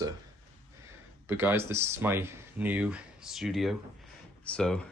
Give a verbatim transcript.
So, but guys, this is my new studio. So